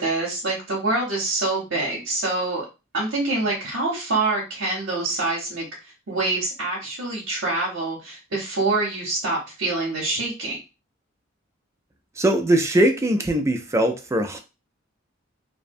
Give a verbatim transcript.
this. Like the world is so big. So I'm thinking like how far can those seismic waves actually travel before you stop feeling the shaking? So the shaking can be felt for